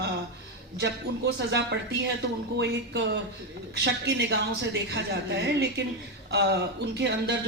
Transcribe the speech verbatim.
जब उनको सजा पड़ती है तो उनको एक शक की निगाहों से देखा जाता है, लेकिन उनके अंदर